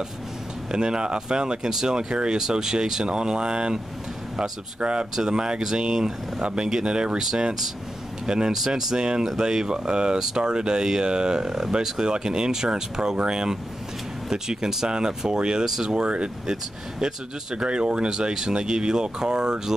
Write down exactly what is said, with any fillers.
And then I, I found the Conceal and Carry Association online. I subscribed to the magazine. I've been getting it ever since. And then since then, they've uh, started a uh, basically like an insurance program that you can sign up for. Yeah, this is where it, it's it's a, just a great organization. They give you little cards,